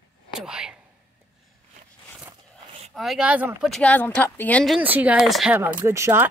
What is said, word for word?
Alright guys, I'm gonna put you guys on top of the engine so you guys have a good shot.